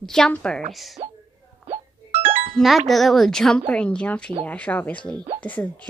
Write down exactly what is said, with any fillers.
jumpers. Not the little jumper in Geometry Dash, obviously. This is